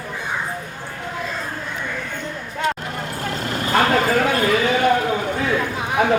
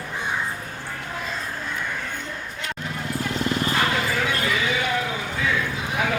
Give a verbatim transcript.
அந்த கிரணம் நேராக வந்து அந்த